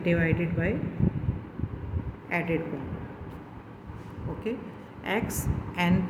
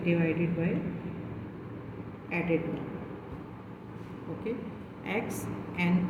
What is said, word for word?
divided by added one. Okay, x and